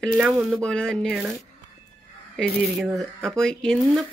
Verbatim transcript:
എല്ലാം ഒന്നുപോലെ തന്നെയാണ് എഴുതിയിരിക്കുന്നത്. അപ്പോൾ ഇന്ന്